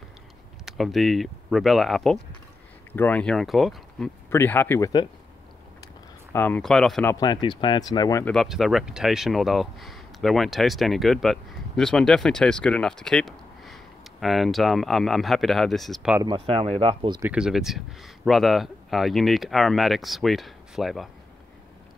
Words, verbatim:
of the Rubella apple growing here in Cork. I'm pretty happy with it. Um, quite often I'll plant these plants and they won't live up to their reputation, or they'll they won't taste any good, but this one definitely tastes good enough to keep. And um, I'm, I'm happy to have this as part of my family of apples because of its rather uh, unique aromatic sweet flavour.